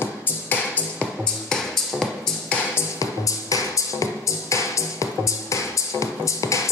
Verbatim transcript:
(no speech)